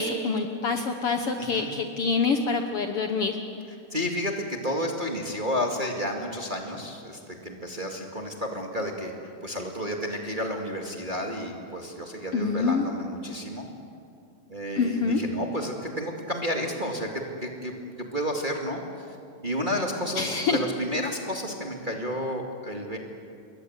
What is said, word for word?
eso, como el paso a paso que, que tienes para poder dormir. Sí, fíjate que todo esto inició hace ya muchos años, este, que empecé así con esta bronca de que pues al otro día tenía que ir a la universidad y pues yo seguía desvelándome uh-huh. muchísimo. Eh, uh-huh. Y dije, no, pues es que tengo que cambiar esto, o sea, ¿qué, qué, qué, qué puedo hacer, no? Y una de las cosas, de las primeras cosas que me cayó el veinte,